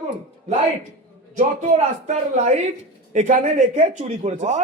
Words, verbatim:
Light, যত রাস্তার light এখানে রেখে চুরি করেছে।